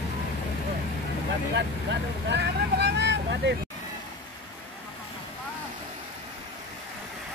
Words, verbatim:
Bukan, bukan, bukan, bukan.